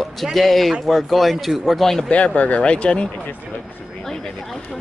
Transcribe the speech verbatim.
Today we're going to we're going to Bear Burger, right, Jenny?